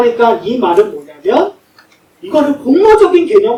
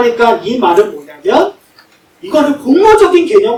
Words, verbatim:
그러니까 이 말은 뭐냐면 이거는 공모적인 개념